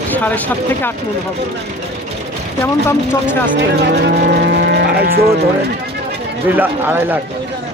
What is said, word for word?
সাড়ে সাত থেকে আট মন হবে। কেমন দাম চলছে আজকে? আড়াইশো ধরেন, দুই লাখ আড়াই লাখ।